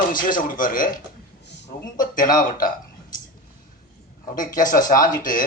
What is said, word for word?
அவங்க சீரியஸாக குடிப்பார். ரொம்ப தெனாவட்டா அப்படியே கேஸில் சாஞ்சிட்டு